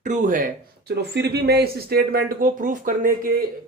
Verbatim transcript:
True है। चलो फिर भी मैं इस स्टेटमेंट को प्रूफ करने के